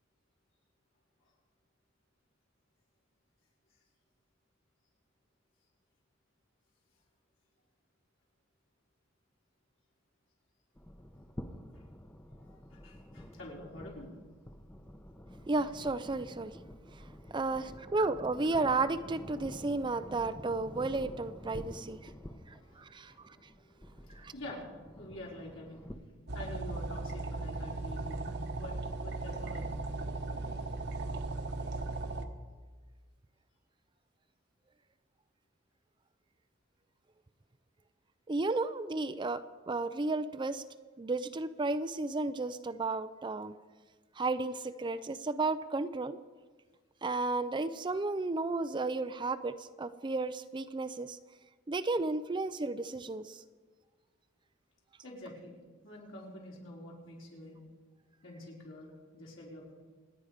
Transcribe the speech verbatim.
Hello, audible? Yeah, sure, sorry, sorry. Uh, no, uh, we are addicted to the same app that uh, violate our privacy. Yeah, we are like, I mean, I know you are toxic, but I can't leave you what with technology. You know, the uh, uh, real twist digital privacy isn't just about uh, hiding secrets, it's about control. And if someone knows uh, your habits, uh, fears, weaknesses, they can influence your decisions. Exactly. When companies know what makes you in- insecure, they sell your